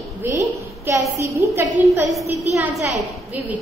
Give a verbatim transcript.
वे कैसी भी कठिन परिस्थिति आ जाए वे